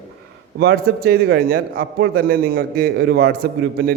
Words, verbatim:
WhatsApp ചെയ്ത് കഴിഞ്ഞാൽ അപ്പോൾ തന്നെ നിങ്ങൾക്ക് ഒരു വാട്സപ്പ് ഗ്രൂപ്പിൻ്റെ